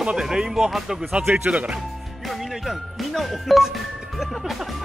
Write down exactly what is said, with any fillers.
待って、レインボーハットグ撮影中だから。今みんないたの、みんな同じ